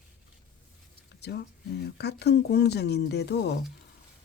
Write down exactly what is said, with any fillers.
그죠? 예, 같은 공정인데도